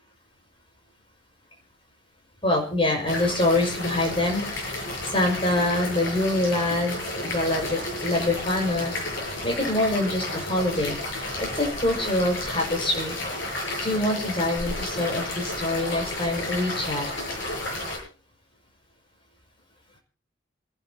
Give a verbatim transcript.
Well, yeah, and the stories behind them. Santa, the Yule Lad, the Lab- Labefano make it more than just a holiday. It's a cultural tapestry. Do you want to dive into some of this story next time we chat?